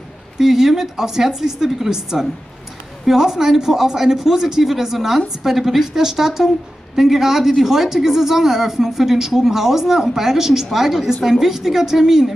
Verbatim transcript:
die hiermit aufs Herzlichste begrüßt sind. Wir hoffen eine, auf eine positive Resonanz bei der Berichterstattung, denn gerade die heutige Saisoneröffnung für den Schrobenhausener und Bayerischen Spargel ist ein wichtiger Termin